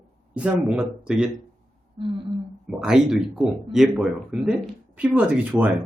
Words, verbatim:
이 사람 뭔가 되게 음, 음. 뭐 아이도 있고 음. 예뻐요. 근데 피부가 되게 좋아요.